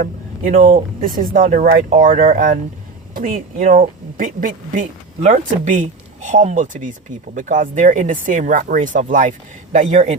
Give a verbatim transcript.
you know, this is not the right order, and please, you know, be, be, be, learn to be humble to these people, because they're in the same rat race of life that you're in.